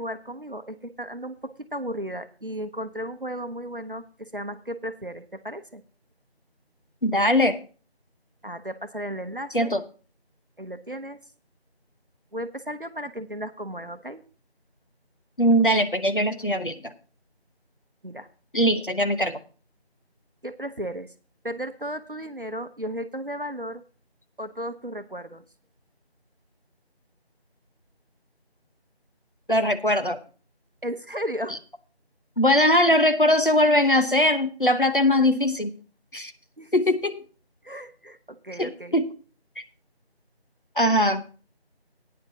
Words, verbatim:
jugar conmigo, es que está andando un poquito aburrida y encontré un juego muy bueno que se llama ¿Qué prefieres? ¿Te parece? Dale. Ah, te voy a pasar el enlace. Cierto. Ahí lo tienes. Voy a empezar yo para que entiendas cómo es, ¿ok? Dale, pues ya yo lo estoy abriendo. Mira. Listo, ya me cargo. ¿Qué prefieres? ¿Perder todo tu dinero y objetos de valor o todos tus recuerdos? Los recuerdo. ¿En serio? Bueno, los recuerdos se vuelven a hacer. La plata es más difícil. Ok, ok. Ajá.